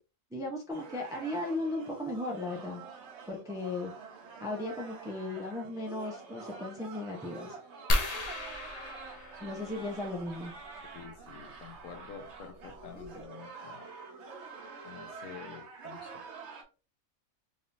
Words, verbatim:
Digamos como que haría el mundo un poco mejor, la verdad, porque habría como que, digamos, menos consecuencias negativas. No sé si piensas lo mismo. Sí, sí, concuerdo perfectamente, la verdad, con, con ese concepto.